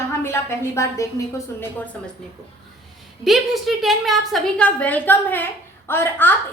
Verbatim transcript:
कहाँ मिला पहली बार देखने को, सुनने को और समझने को। डीप हिस्ट्री टेन में आप सभी का वेलकम है और आप